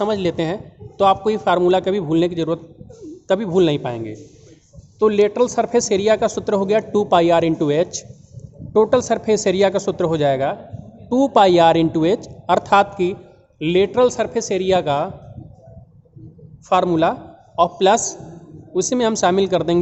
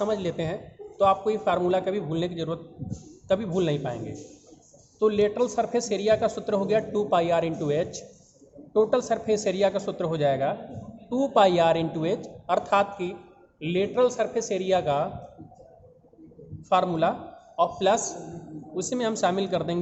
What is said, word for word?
समझ लेते हैं तो आपको ये फार्मूला कभी भूलने की ज़रूरत कभी भूल नहीं पाएंगे। तो लेटरल सरफेस एरिया का सूत्र हो गया to pi are into H, total surface area का सूत्र हो जाएगा to pi are into H, अर्थात कि लेटरल सरफेस एरिया का फार्मूला और प्लस उसी में हम शामिल कर देंगे